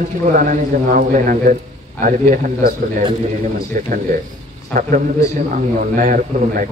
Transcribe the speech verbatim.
खौ लानानै जों आवगायनांगोन आरो बे हानजा सुरनायाबो बेनिनो मोनसे खोन्दो। साफ्रोमनिबोसिम आंनि अननाय आरो खुलुमनायखौ